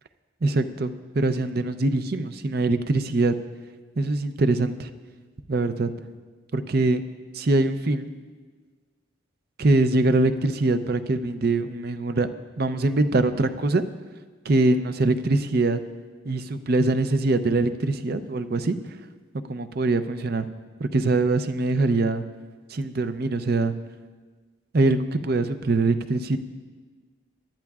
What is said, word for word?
Exacto, pero ¿hacia dónde nos dirigimos si no hay electricidad? Eso es interesante, la verdad, porque si hay un fin que es llegar a la electricidad para que brinde un mejor... Vamos a inventar otra cosa que no sea electricidad y supla esa necesidad de la electricidad o algo así, o cómo podría funcionar, porque esa duda sí me dejaría sin dormir, o sea, hay algo que pueda suplir la electricidad.